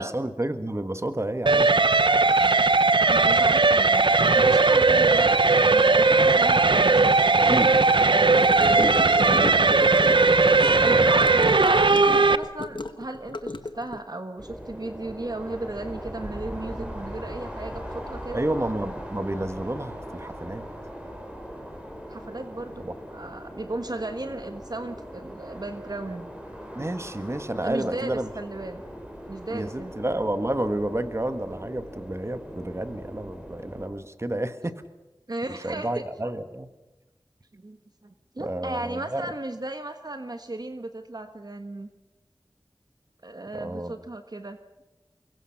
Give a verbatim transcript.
بس هو الفكرة انه ببساطة هي هل انت شفتها او شفت فيديو ليها وهي بتغني كده من غير ميوزك من غير اي حاجة بصوتها كده؟ ايوه ما ما بينزلوا لها في الحفلات حفلات برضو آه بيبقوا مشغلين الساوند الباك جراوند ماشي ماشي انا عارف اكيد انا خلي بالك مش ده يا ستي لا والله ما بيبقى باك جراوند ولا حاجه بتبقى هي بتغني انا ب... انا مش كده يعني مش هضحك عليا لا يعني مثلا مش زي مثلا ما شيرين بتطلع تغني آه، اه بصوتها كده